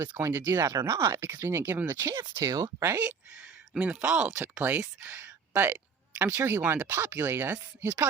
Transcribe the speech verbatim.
was going to do that or not because we didn't give him the chance to, right? I mean, the fall took place, but I'm sure he wanted to populate us. He was probably